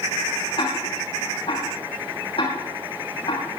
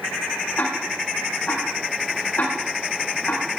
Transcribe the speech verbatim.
(no speech)